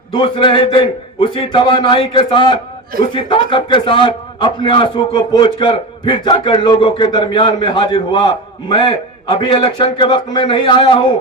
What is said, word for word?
दूसरे ही दिन उसी तवानाई के साथ, उसी ताकत के साथ अपने आंसू को पोंछकर फिर जाकर लोगों के दरमियान में हाजिर हुआ। मैं अभी इलेक्शन के वक्त में नहीं आया हूं,